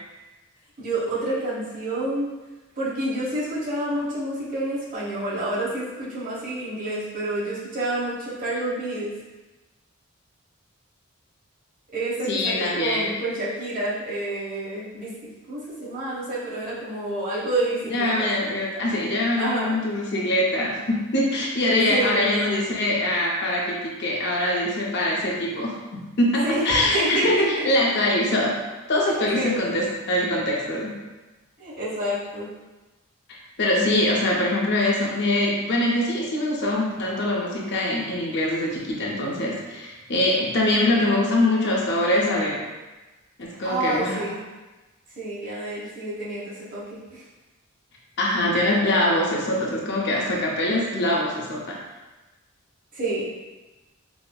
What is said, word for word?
Yo, otra canción, porque yo sí escuchaba mucha música en español, ahora sí escucho más en inglés, pero yo escuchaba mucho Carlos Vives, esa que Sí, sacó con, también. con Shakira, eh, bici- ¿cómo se llamaba? No sé, pero era como algo de bicicleta. Llévame, yo- así, llévame en tu Ajá, bicicleta. Y ahora ya, ahora ya no sí, dice ah, para que pique, ahora dice para ese tipo. La sí, actualizó. Todo se actualiza el sí, contexto, el contexto. exacto. Pero sí, o sea, por ejemplo, eso. Eh, bueno, yo sí, sí me gustaba tanto la música en, en inglés desde chiquita, entonces. Eh, también lo que me gusta mucho hasta ahora es Adele. Es como que, Ay, wow. sí, sí, Adele sigue teniendo ese toque. Ajá, tiene la voz esota, es como que hasta capela es la voz esota. Sí.